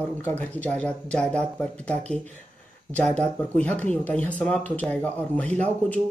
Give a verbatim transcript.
और उनका घर की जायदाद जायदाद पर पिता के जायदाद पर कोई हक नहीं होता, यह समाप्त हो जाएगा। और महिलाओं को जो